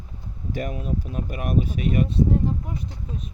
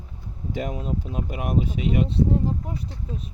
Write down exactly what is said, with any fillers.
Де воно понабиралося? Як? Знайшли на пошту пишуть.